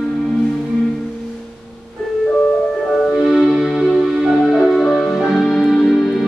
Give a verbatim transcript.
(no speech)